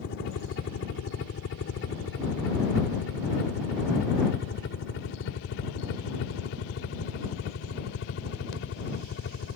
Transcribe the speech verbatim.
(no speech)